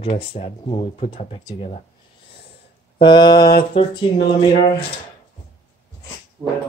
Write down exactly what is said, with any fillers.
address that when we put that back together. Uh, thirteen millimeter.